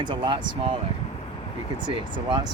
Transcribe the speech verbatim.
It's a lot smaller. You can see it's a lot